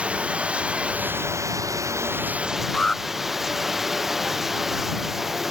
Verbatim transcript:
(no speech)